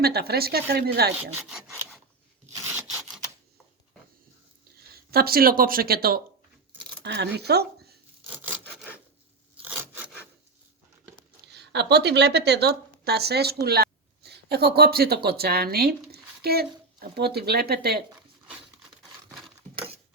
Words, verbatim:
με τα φρέσκα κρεμμυδάκια. Θα ψιλοκόψω και το άνηθο. Από ό,τι βλέπετε εδώ τα σέσκουλα, έχω κόψει το κοτσάνι και από ό,τι βλέπετε